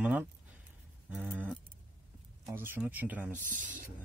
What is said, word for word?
Bundan hozir shuni tushuntiramiz.